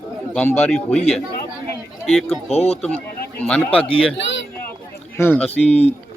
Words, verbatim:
ਬੰਬਾਰੀ ਹੋਈ ਹੈ ਇਹ ਇੱਕ ਬਹੁਤ ਮਨਭਾਗੀ ਹੈ। ਅਸੀਂ